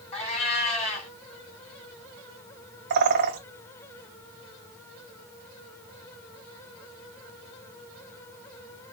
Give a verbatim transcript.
(no speech)